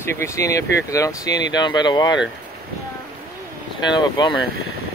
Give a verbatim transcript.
See if we see any up here, because I don't see any down by the water. Yeah. It's kind of a bummer.